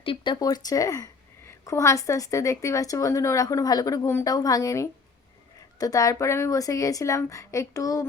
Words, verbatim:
টিপটা পড়ছে, খুব হাসতে হাসতে দেখতেই পাচ্ছ বন্ধুরা, ওর এখনও ভালো করে ঘুমটাও ভাঙেনি। তো তারপরে আমি বসে গিয়েছিলাম একটু